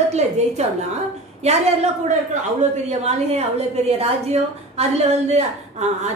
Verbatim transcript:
ஜெயிச்சோம்னா யார் யாரெல்லாம் கூட இருக்கிறோம், அவ்வளோ பெரிய மாளிகை, அவ்வளோ பெரிய ராஜ்யம், அதில் வந்து